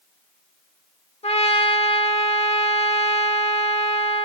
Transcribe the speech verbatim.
(no speech)